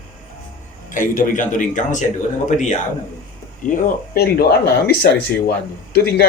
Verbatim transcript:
Kayak udah bilang tuh ringkang masih ada, nggak apa dia? Yo, pengen doa lah, bisa disewa tuh. Itu tinggal